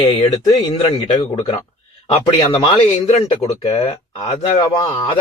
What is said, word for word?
எடுத்து இந்திரன் கிட்ட கொடுக்கறான். அப்படி அந்த மாலையை இந்திரன்ட்ட கொடுக்க அத அவன்